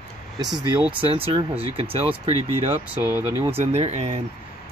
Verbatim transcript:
This is the old sensor. As you can tell, it's pretty beat up, so the new one's in there, and